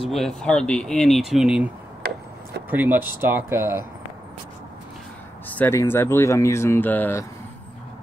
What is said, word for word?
with hardly any tuning, pretty much stock uh, settings. I believe I'm using the